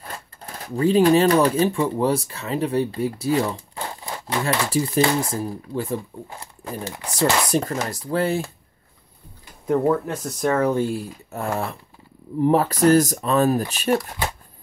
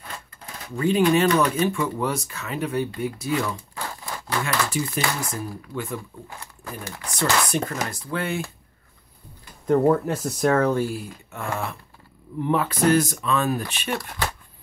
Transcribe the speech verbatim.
reading an analog input was kind of a big deal. You had to do things in with a in a sort of synchronized way. There weren't necessarily uh, muxes on the chip,